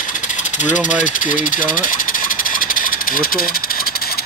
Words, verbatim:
Real nice gauge on it. Whistle.